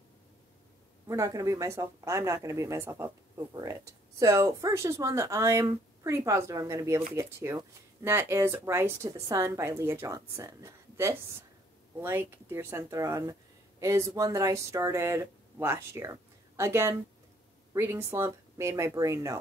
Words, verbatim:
we're not going to beat myself, I'm not going to beat myself up over it. So first is one that I'm pretty positive I'm going to be able to get to, and that is Rise to the Sun by Leah Johnson. This, like Dear Synthron, is one that I started last year. Again, reading slump made my brain know.